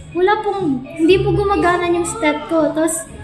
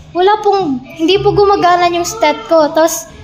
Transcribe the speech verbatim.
wala pong, hindi po gumagana yung step ko. Tapos,